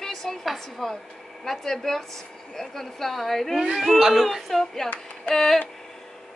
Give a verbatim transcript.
Songfestival met de Birds Gonna Fly. Anouk. Ja. Uh,